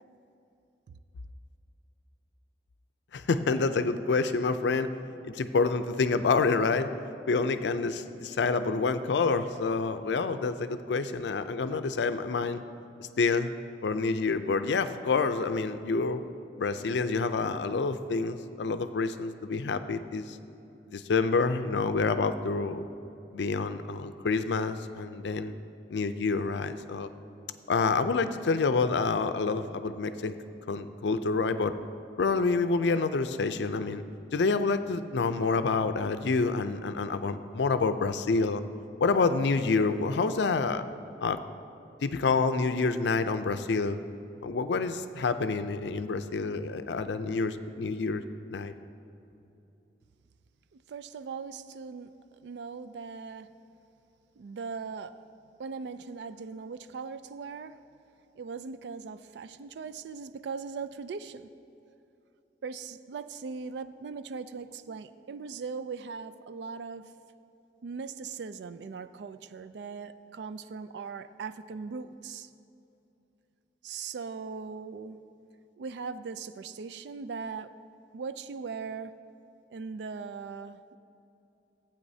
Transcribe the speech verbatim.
That's a good question, my friend. It's important to think about it, right? We only can des- decide about one color. So, well, that's a good question. I, I'm gonna decide my mind still for New Year. But yeah, of course. I mean, you Brazilians, you have a, a lot of things, a lot of reasons to be happy this December. You know, we're about to be on, on Christmas and then New Year, right? So uh, I would like to tell you about uh, a lot of about Mexican con- culture, right? But probably it will be another session. I mean, today I would like to know more about uh, you and, and, and about, more about Brazil. What about New Year? Well, how's a, a typical New Year's night on Brazil? What, what is happening in, in Brazil at a New Year's New Year's night? First of all, is to know that the when I mentioned I didn't know which color to wear, it wasn't because of fashion choices. It's because it's a tradition. Pers- Let's see. Let, let me try to explain. In Brazil, we have a lot of mysticism in our culture that comes from our African roots. So we have this superstition that what you wear in the